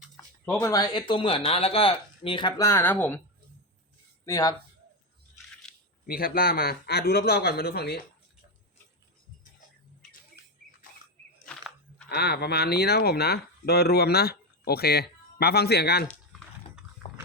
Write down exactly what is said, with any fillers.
โชคเป็น วาย เอส ตัวเหมือนนะแล้วก็มีแคปล่านะผมนี่ครับมีแคปล่ามาอ่ะดูรอบๆก่อนมาดูฝั่งนี้อ่าประมาณนี้นะผมนะโดยรวมนะโอเคมาฟังเสียงกัน